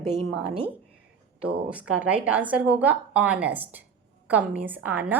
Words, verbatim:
बेईमानी। तो उसका राइट आंसर होगा ऑनेस्ट। कम मीन्स आना,